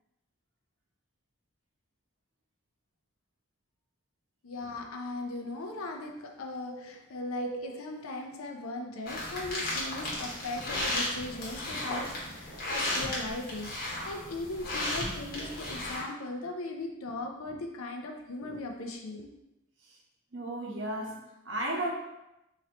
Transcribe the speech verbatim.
Yeah, and you know, Radhik, uh, like it sometimes I wonder how mistakes affect our decisions without us realizing. And even small things, for example, the way we talk or the kind of humor we appreciate. Oh, yes. I know.